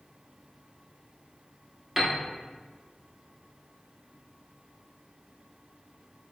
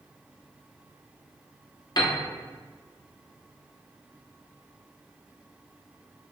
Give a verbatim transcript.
(no speech)